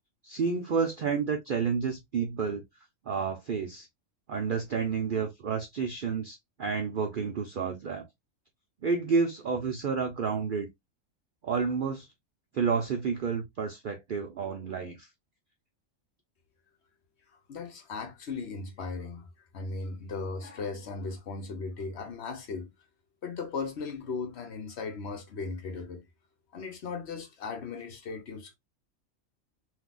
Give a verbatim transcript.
seeing firsthand the challenges people uh, face, understanding their frustrations, and working to solve them. It gives officer a grounded, almost philosophical perspective on life. That's actually inspiring. I mean, the stress and responsibility are massive, but the personal growth and insight must be incredible. And it's not just administrative